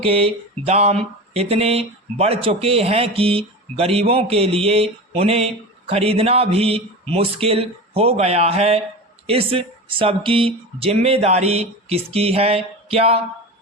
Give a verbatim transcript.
के दाम इतने बढ़ चुके हैं कि गरीबों के लिए उन्हें खरीदना भी मुश्किल हो गया है। इस सब की जिम्मेदारी किसकी है? क्या